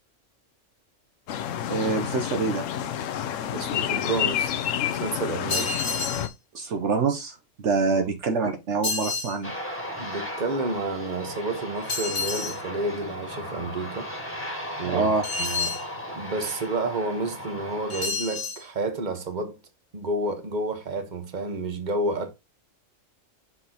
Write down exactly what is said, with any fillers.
أستاذ فريدة. اسمه سوبرانوس، مسلسل أجنبي. سوبرانوس ده بيتكلم عن إيه؟ أول مرة أسمع عنه. بيتكلم عن عصابات المافيا اللي هي الإيطالية دي اللي عايشة في أمريكا. آه بس بقى هو ميزته إن هو جايب لك حياة العصابات جوه جوه حياتهم، فاهم؟ مش جو